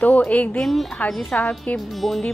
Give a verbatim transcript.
तो एक दिन हाजी साहब की बूंदी